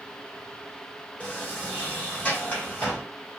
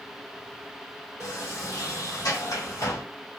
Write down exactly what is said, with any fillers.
(no speech)